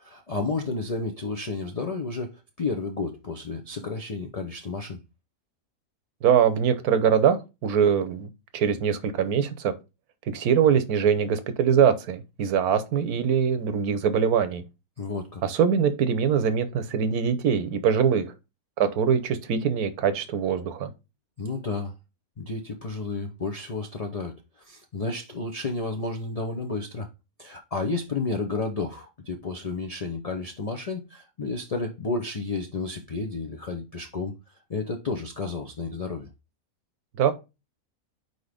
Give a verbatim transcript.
А можно ли заметить улучшение в здоровье уже в первый год после сокращения количества машин? Да, в некоторых городах уже через несколько месяцев фиксировали снижение госпитализации из-за астмы или других заболеваний. Вот как. Особенно перемены заметны среди детей и пожилых, которые чувствительнее к качеству воздуха. Ну да, дети пожилые больше всего страдают. Значит, улучшение возможно довольно быстро. А есть примеры городов, где после уменьшения количества машин люди стали больше ездить на велосипеде или ходить пешком, и это тоже сказалось на их здоровье? Да,